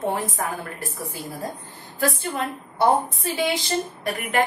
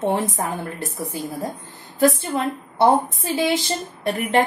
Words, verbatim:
Points ആണ് നമ്മൾ discuss ചെയ്യുന്നത്. First one, oxidation reduction